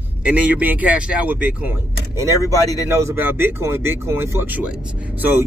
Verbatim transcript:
and then you're being cashed out with Bitcoin. And everybody that knows about Bitcoin, Bitcoin fluctuates. So